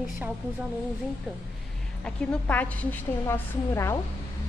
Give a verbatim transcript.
com os alunos. Então, aqui no pátio a gente tem o nosso mural,